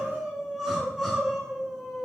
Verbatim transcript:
(no speech)